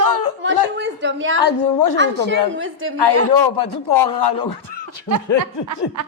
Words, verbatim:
What's wisdom, yeah? I'm sharing wisdom, yeah? I know, but you call her.